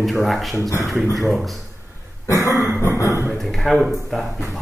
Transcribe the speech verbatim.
interactions between drugs. I think how would that be possible?